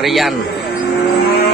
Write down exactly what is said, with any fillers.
Rian